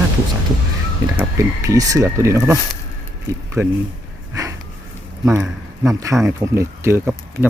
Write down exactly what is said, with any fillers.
ถูกสาธุนี่นะครับเป็นผีเสือตัวนี้นะครับเนาะที่เพื่อนมานำทางให้ผมเนี่ยเจอกับย